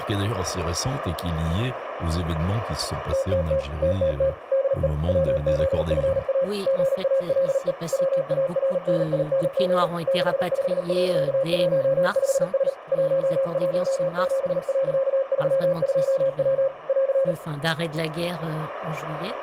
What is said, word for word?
qui est d'ailleurs assez récente et qui est liée aux événements qui se sont passés en Algérie euh, au moment de, des accords d'Évian. Oui, en fait, il s'est passé que ben, beaucoup de, de pieds noirs ont été rapatriés euh, dès mars, hein, puisque les, les accords d'Évian c'est mars, même si on parle vraiment de cessez-le-feu, enfin d'arrêt de la guerre euh, en juillet.